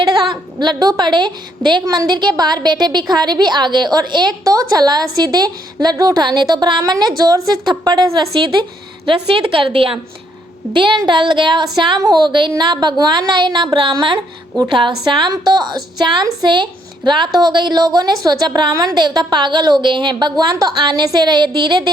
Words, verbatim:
लड्डू पड़े देख मंदिर के बाहर बैठे भिखारी भी आ गए और एक तो चला सीधे लड्डू उठाने, तो ब्राह्मण ने जोर से थप्पड़ रसीद रसीद कर दिया। दिन ढल गया, शाम हो गई, ना भगवान आए ना ब्राह्मण उठा। शाम तो शाम से रात हो गई। लोगों ने सोचा ब्राह्मण देवता पागल हो गए हैं, भगवान तो आने से रहे। धीरे धीरे